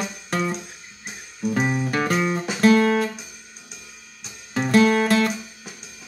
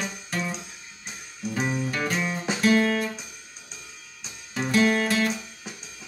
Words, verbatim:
(no speech)